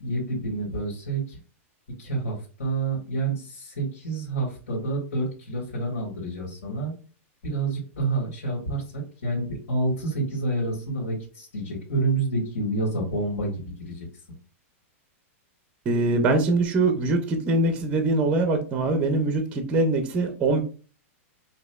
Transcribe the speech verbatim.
yedi bini bölsek iki hafta, yani sekiz haftada dört kilo falan aldıracağız sana. Birazcık daha şey yaparsak yani bir altı sekiz ay arasında vakit isteyecek. Önümüzdeki yıl yaza bomba gibi gireceksin. Ee, ben şimdi şu vücut kitle indeksi dediğin olaya baktım abi. Benim vücut kitle indeksi on